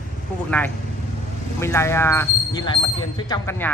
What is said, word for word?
khu vực này. Mình lại nhìn lại mặt tiền phía trong căn nhà.